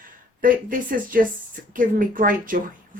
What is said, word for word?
This has just given me great joy,